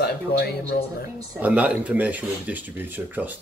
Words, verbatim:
that employee enrollment. And that information will be distributed across